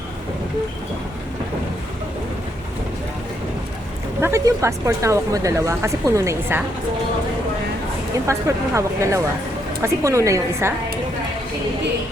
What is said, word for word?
Bakit yung passport na hawak mo dalawa? Kasi puno na yung isa? Yung passport mo hawak dalawa? Kasi puno na yung isa?